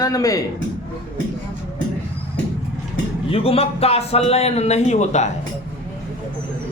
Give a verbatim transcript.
में युग्मक का संलयन नहीं होता है।